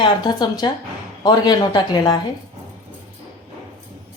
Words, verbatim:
अर्धा चमचा ऑर्गॅनो टाकलेला आहे.